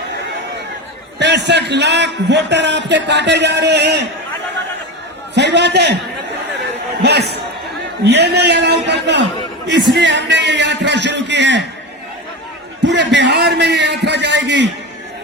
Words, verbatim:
पैंसठ लाख वोटर आपके काटे जा रहे हैं। सही बात है। बस ये नहीं अलाउ करना, इसलिए हमने ये यात्रा शुरू की है। पूरे बिहार में ये यात्रा जाएगी।